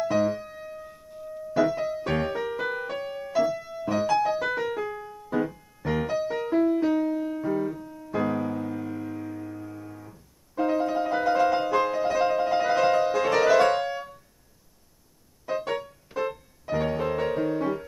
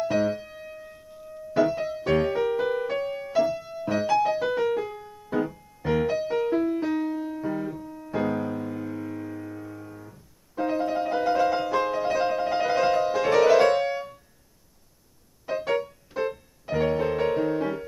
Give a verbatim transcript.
(no speech)